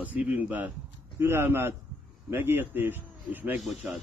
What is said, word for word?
a szívünkbe türelmet, megértést és megbocsátást.